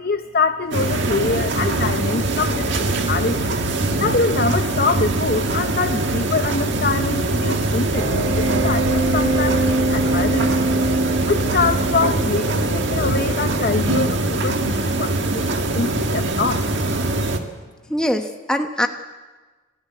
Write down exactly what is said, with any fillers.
You start to know the layer and dimension of this personality that you never saw before, and that deeper understanding creates interest in that sometimes in admiration, which transforms relationship in a way that casual superficial conversation simply cannot. Yes, and